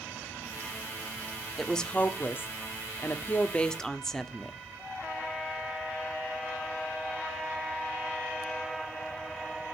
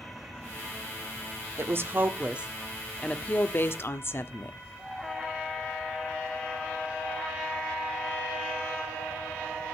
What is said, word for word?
It was hopeless, an appeal based on sentiment.